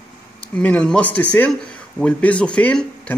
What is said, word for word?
من الماست سيل والبيزوفيل.